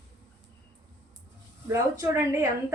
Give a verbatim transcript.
blouse చూడండి ఎంత